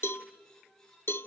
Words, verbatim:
(no speech)